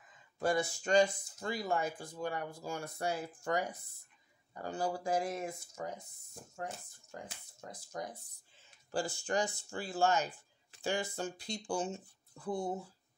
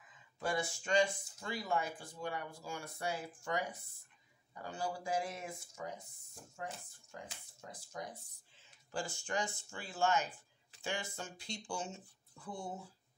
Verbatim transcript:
But a stress-free life is what I was going to say. Fress. I don't know what that is. Fress, fress, fress, fress, fress. But a stress-free life. There's some people who